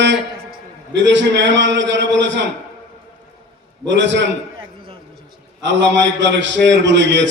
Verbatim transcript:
বিদেশি মেহমানরা যারা বলেছেন বলেছেন আল্লামা ইকবালের শের বলে গিয়েছে।